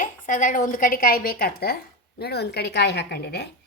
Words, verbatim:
ಸಾಧಾರಣ ಒಂದು ಕಡೆ ಕಾಯಿ ಬೇಕಾತ ನೋಡಿ, ಒಂದು ಕಡೆ ಕಾಯಿ ಹಾಕೊಂಡಿದೆ.